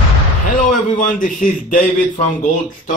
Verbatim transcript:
Hello everyone, this is David from Gold Star.